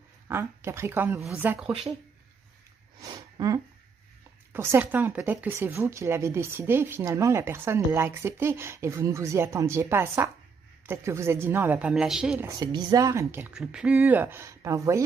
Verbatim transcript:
Hein, Capricorne, vous vous accrochez. Hein? Pour certains, peut-être que c'est vous qui l'avez décidé, et finalement la personne l'a accepté, et vous ne vous y attendiez pas à ça. Peut-être que vous vous êtes dit, non, elle ne va pas me lâcher, là c'est bizarre, elle ne me calcule plus. Ben, vous voyez,